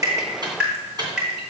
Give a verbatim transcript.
(no speech)